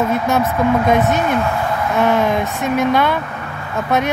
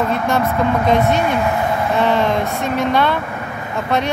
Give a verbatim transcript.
В вьетнамском магазине э, семена порезаны.